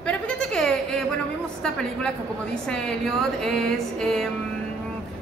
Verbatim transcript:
Pero fíjate que, eh, bueno, vimos esta película que, como dice Elliot, es... Eh,